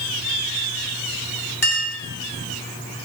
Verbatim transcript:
(no speech)